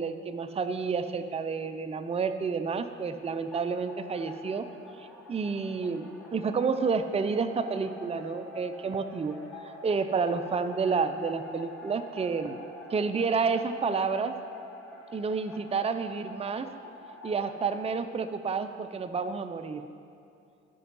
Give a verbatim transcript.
el que más sabía acerca de, de la muerte y demás, pues lamentablemente falleció. Y, y fue como su despedida esta película, ¿no? Qué, qué motivo eh, para los fans de, la, de las películas que, que él diera esas palabras y nos incitara a vivir más y a estar menos preocupados porque nos vamos a morir.